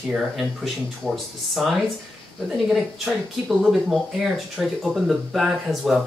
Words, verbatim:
here and pushing towards the sides, but then you're going to try to keep a little bit more air to try to open the back as well.